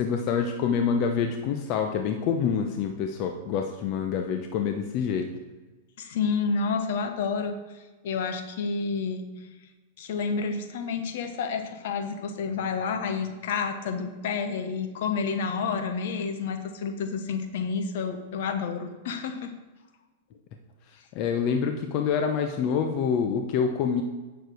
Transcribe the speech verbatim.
Você gostava de comer manga verde com sal, que é bem comum, assim, o pessoal que gosta de manga verde comer desse jeito. Sim, nossa, eu adoro. Eu acho que que lembra justamente essa, essa fase que você vai lá e cata do pé e come ali na hora mesmo, essas frutas assim que tem isso, eu, eu adoro. É, eu lembro que quando eu era mais novo, o que eu comi